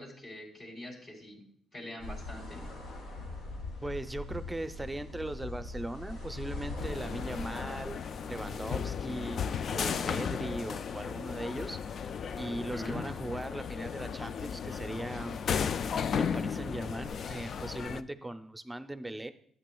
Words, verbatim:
que, que dirías que sí pelean bastante. Pues yo creo que estaría entre los del Barcelona, posiblemente Lamine Yamal, Lewandowski, Pedri o, o alguno de ellos. Y los que van a jugar la final de la Champions, que sería el Paris Saint-Germain, eh, posiblemente con Ousmane Dembélé